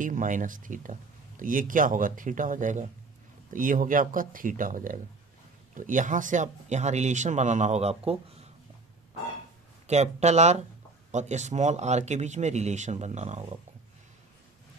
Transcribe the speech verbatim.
Minus theta, तो ये क्या होगा, थीटा हो जाएगा। तो ये हो गया आपका थीटा हो जाएगा। तो यहाँ से आप यहाँ रिलेशन बनाना होगा आपको, कैपिटल आर और स्मॉल आर के बीच में रिलेशन बनाना होगा आपको।